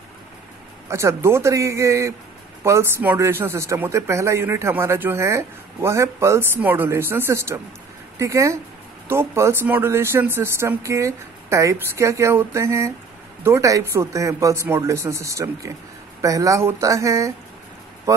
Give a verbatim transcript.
अच्छा, दो तरीके के पल्स मॉड्यूलेशन सिस्टम होते हैं। पहला यूनिट हमारा जो है वह है पल्स मॉड्यूलेशन सिस्टम, ठीक है। तो पल्स मॉड्यूलेशन सिस्टम के टाइप्स क्या क्या होते हैं? दो टाइप्स होते हैं पल्स मॉड्यूलेशन सिस्टम के। पहला होता है